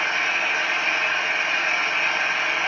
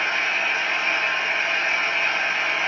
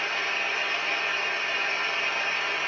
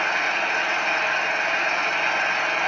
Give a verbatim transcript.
(no speech)